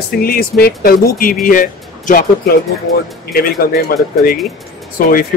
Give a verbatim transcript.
Interestingly इसमें एक turbo की हुई है जो आपको टर्बो मोड इनेबल करने में मदद करेगी। So if